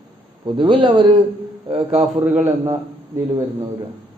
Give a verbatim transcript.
പൊതുവിൽ അവർ കാഫറുകൾ എന്ന ഇതിൽ വരുന്നവരാണ്.